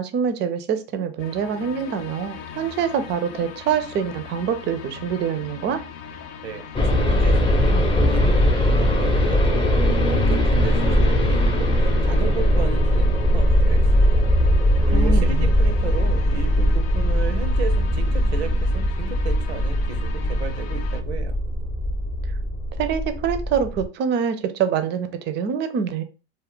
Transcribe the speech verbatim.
식물 재배 시스템에 문제가 생긴다면 현지에서 바로 대처할 수 있는 방법들도 준비되어 있는 거야? 네, 지역에서는요, 알림이 또 연락망이나 대규모 관계 시스템이 있고 자동 복구하는 기능도 포함되어 있습니다. 그리고 쓰리디 음, 프린터로 일부 부품을 현지에서 직접 제작해서 긴급 대처하는 기술도 개발되고 있다고 해요. 쓰리디 프린터로 부품을 직접 만드는 게 되게 흥미롭네.